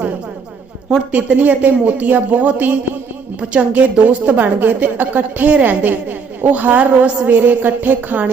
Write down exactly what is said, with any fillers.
ਹੁਣ ਤਿਤਲੀ ਅਤੇ ਮੋਤੀਆ ਬਹੁਤ ਹੀ ਚੰਗੇ ਦੋਸਤ ਬਣ ਗਏ ਤੇ ਇਕੱਠੇ ਰਹਿੰਦੇ। ਉਹ ਹਰ ਰੋਜ਼ ਸਵੇਰੇ ਇਕੱਠੇ ਖਾਣੇ